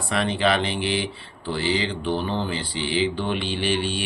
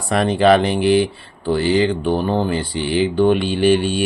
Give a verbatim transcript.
सा निकालेंगे तो एक दोनों में से एक दो ली ले लिए